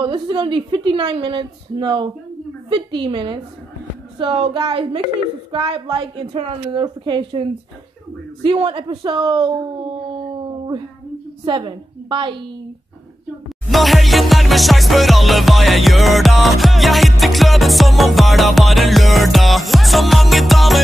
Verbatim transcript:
So this is gonna be fifty-nine minutes. No, fifty minutes. So guys, make sure you subscribe, like, and turn on the notifications. See you on episode seven. Bye. Nå helgen nærmer seg, spør alle hva jeg gjør da. Jeg hitter kløben som om hver dag var en lørdag. Så mange damer